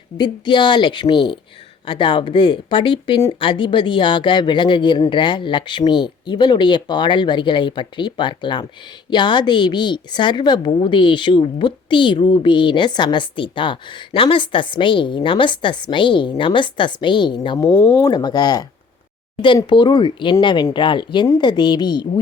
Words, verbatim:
வித்யாலக்ஷ்மி, அதாவது படிப்பின் அதிபதியாக விளங்குகின்ற லக்ஷ்மி, இவளுடைய பாடல் வரிகளை பற்றி பார்க்கலாம். யாதேவி சர்வபூதேஷு புத்தி ரூபேன சமஸ்திதா, நமஸ்தஸ்மை நமஸ்தஸ்மை நமஸ்தஸ்மை நமோ நமக. இதன் பொருள் என்னவென்றால், எந்த தேவி